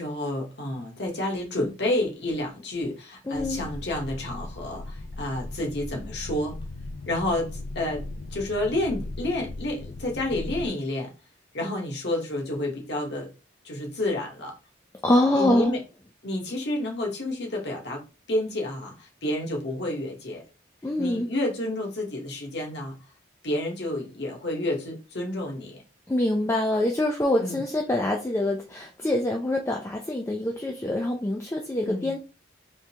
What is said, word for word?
然后，嗯，在家里准备一两句，呃，嗯。像这样的场合，呃，自己怎么说，然后呃，就说练练练在家里练一练，然后你说的时候就会比较地就是自然了。你你哦。每你其实能够清晰地表达边界啊，别人就不会越界。你嗯。越尊重自己的时间呢，别人就也会越尊尊重你。明白了，也就是说我清嗯。晰表达自己的界限，或者表达自己的一个拒绝，然后明确自己的一个嗯。边